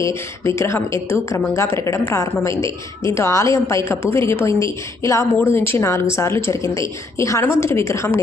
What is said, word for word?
విగ్రహం ఎత్తు క్రమంగా పెరగడం ప్రారంభమైంది. దీంతో ఆలయం పైకప్పు విరిగిపోయింది. ఇలా మూడు నుంచి నాలుగు సార్లు జరిగింది. ఈ హనుమంతుడి విగ్రహం